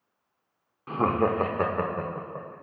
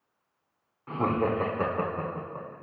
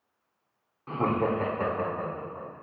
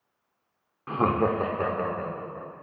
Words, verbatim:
(no speech)